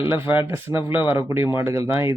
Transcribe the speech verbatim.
நல்ல ஃபேட்டஸ்னப்ல வரக்கூடிய மாடுகள் தான் இது.